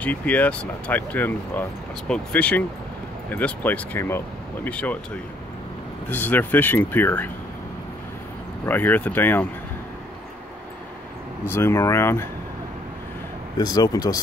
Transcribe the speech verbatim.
G P S and I typed in, uh, I spoke fishing, and this place came up. Let me show it to you. This is their fishing pier right here at the dam. Zoom around. This is open till